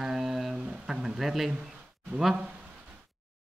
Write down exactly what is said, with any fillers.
tăng thẳng red lên, đúng không?